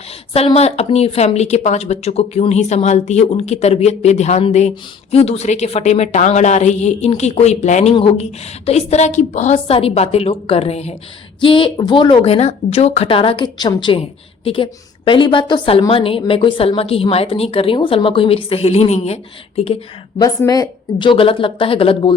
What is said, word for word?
सलमा अपनी फैमिली के पांच बच्चों को क्यों नहीं संभालती है, उनकी तरबियत पे ध्यान दे, क्यों दूसरे के फटे में टांग अड़ा रही है, इनकी कोई प्लानिंग होगी। तो इस तरह की बहुत सारी बातें लोग कर रहे हैं। ये वो लोग हैं ना जो खटारा के चमचे हैं, ठीक है। पहली बात तो सलमा ने, मैं कोई सलमा की हिमायत नहीं कर रही हूँ, सलमा कोई मेरी सहेली नहीं है, ठीक है। बस मैं जो गलत लगता है गलत बोल